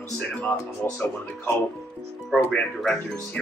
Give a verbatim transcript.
Cinema. I'm also one of the co-program directors here